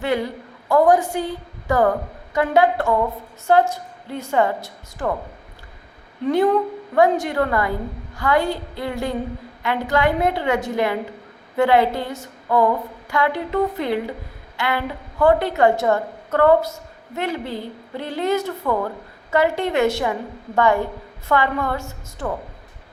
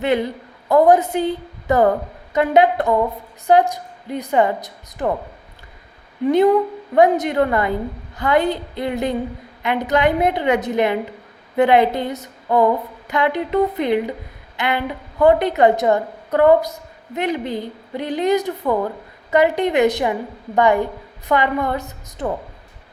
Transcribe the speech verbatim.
will oversee the conduct of such research. Stop. New one oh nine high yielding and climate resilient varieties of thirty-two field and horticulture crops will be released for cultivation by farmers. Stop.